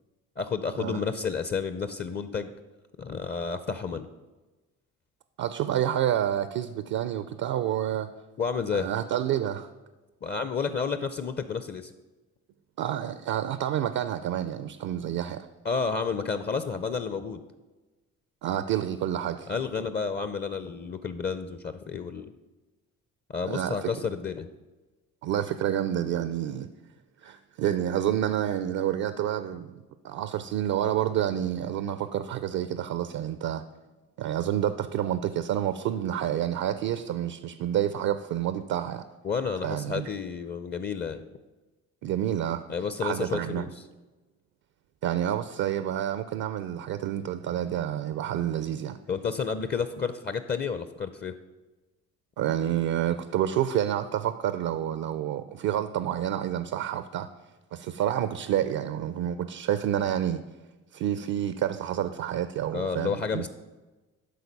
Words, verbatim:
اخد اخدهم آه، بنفس الاسامي بنفس المنتج، آه، افتحهم انا هتشوف اي حاجه كسبت يعني وبتاع واعمل زيها. وهتقلدها. واعمل بقول لك اقول لك نفس المنتج بنفس الاسم. آه، يعني هتعمل مكانها كمان يعني مش هتعمل زيها يعني. اه هعمل مكان، خلاص ما هبقى انا اللي موجود. آه، هتلغي كل حاجه. الغي انا بقى واعمل انا اللوكال براندز ومش عارف ايه وال... آه بص لا فكره، هكسر الدنيا. والله فكره جامده دي يعني. يعني اظن انا يعني لو رجعت بقى عشر سنين لورا برضه يعني اظن هفكر في حاجه زي كده خلاص يعني انت. يعني اظن ده التفكير المنطقي، بس انا مبسوط ان حي... يعني حياتي قشطه، مش مش متضايق في حاجه في الماضي بتاعها يعني. وانا انا حاسس فيعني حياتي جميله. جميله. هي بس ناقصها حاجه شويه تانية فلوس. يعني اه بص يبقى ممكن نعمل الحاجات اللي انت قلت عليها دي، يبقى حل لذيذ يعني. لو انت اصلا قبل كده فكرت في حاجات تانية ولا فكرت في ايه؟ يعني آه، كنت بشوف يعني قعدت افكر لو لو في غلطه معينه عايز امسحها وبتاع. بس الصراحه ما كنتش لاقي يعني ما ما كنتش شايف ان انا يعني في في كارثه حصلت في حياتي او اه اللي هو فاهم. حاجه